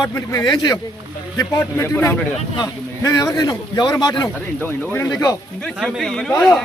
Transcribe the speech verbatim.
department మేము ఏం చేయం డిపార్ట్మెంట్ మేము ఎవరికైనా ఎవరు మాట్లాడినాం